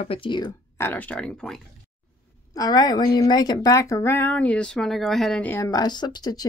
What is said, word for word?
with you at our starting point. All right, when you make it back around, you just want to go ahead and end by slip stitching.